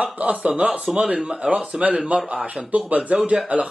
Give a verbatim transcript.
حق أصلا رأس مال رأس مال المرأة عشان تقبل زوجة.